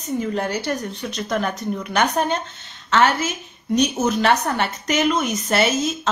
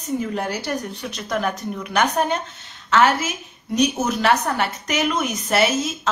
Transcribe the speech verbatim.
sy ny olona rehetra izay misoratra tao anatin'ny orinasany ary ny orinasa anankitelo izay